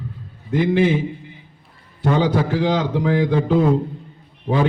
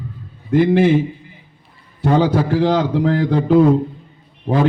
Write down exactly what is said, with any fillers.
దీన్ని చాలా చక్కగా అర్థమయ్యేటట్టు వారి